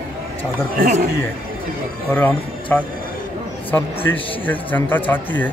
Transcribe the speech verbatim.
चादर पेश की है और हम सब देश जनता चाहती है